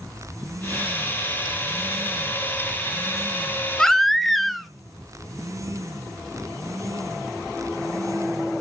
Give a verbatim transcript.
(no speech)